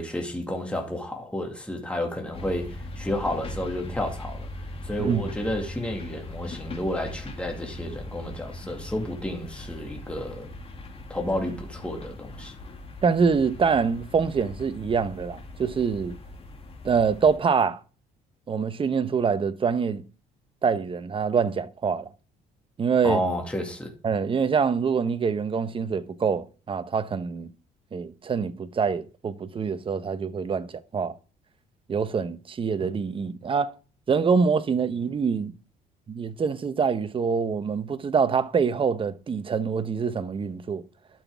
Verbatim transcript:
学习功效不好，或者是他有可能会学好了之后就跳槽了。所以我觉得训练语言模型如果来取代这些人工的角色，说不定是一个投报率不错的东西。但是当然风险是一样的啦，就是呃都怕我们训练出来的专业代理人他乱讲话了，因为哦确实，呃因为像如果你给员工薪水不够啊，他可能诶趁你不在或不注意的时候，他就会乱讲话，有损企业的利益啊。人工模型的疑虑也正是在于说，我们不知道它背后的底层逻辑是什么运作。